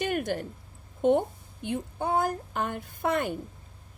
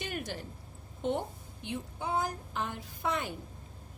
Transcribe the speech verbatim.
children. Hope you all are fine.